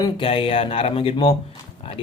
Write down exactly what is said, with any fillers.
kay uh, naaraman gid mo uh,